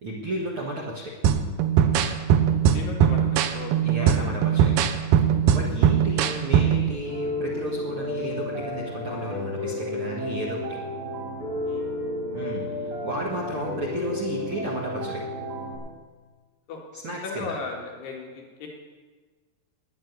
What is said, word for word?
ఇడ్లీలో టమాటా పచ్చడి. ఇడ్లీలో టమాటా పచ్చడి. యాహ్! టమాటా పచ్చడి. మరి ఏంటి మేమేంటి ప్రతిరోజు కూడాని ఏదో ఒక టిఫిన్ తెచ్చుకుంటా ఉండేవాళ్ళమన్నమాట. బిస్కెట్‌లు గాని ఏదో ఒకటి. హ్మ్. వాడు మాత్రం ప్రతిరోజు ఇడ్లీ, టమాటా పచ్చడి. సో, స్నాక్స్ నిజంగా కింద. ఎ ఇ ఇ